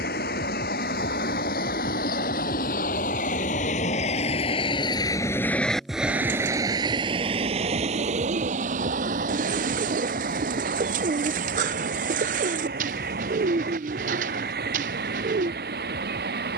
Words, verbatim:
(no speech)